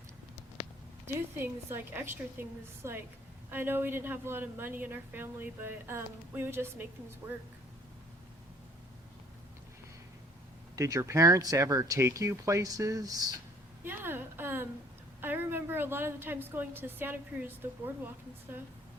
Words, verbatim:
do things, like extra things. Like, I know we didn't have a lot of money in our family, but um, we would just make things work. Did your parents ever take you places? Yeah, um, I remember a lot of the times going to Santa Cruz, the boardwalk and stuff.